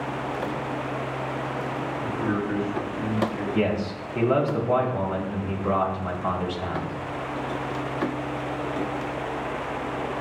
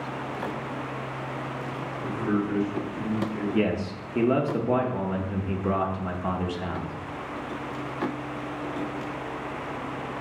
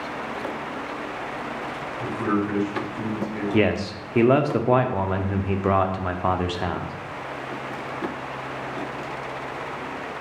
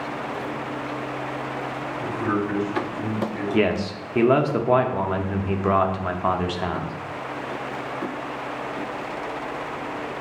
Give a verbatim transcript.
Yes, he loves the white woman whom he brought to my Father's house.